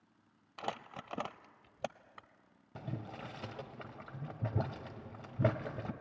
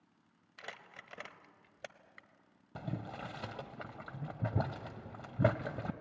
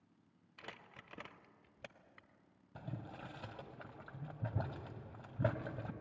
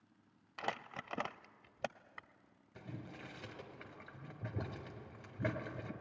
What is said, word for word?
(no speech)